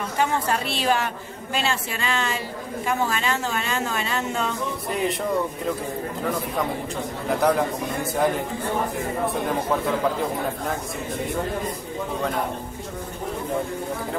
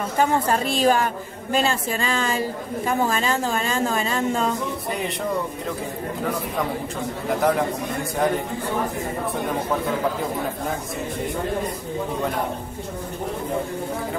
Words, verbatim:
Estamos arriba, B Nacional, estamos ganando, ganando, ganando. Sí, yo creo que no nos fijamos mucho en la tabla, como nos dice Ale. Eh, nosotros tenemos que jugar todos los partidos como una final, que siempre lo digo. Y bueno, lo, lo que tenemos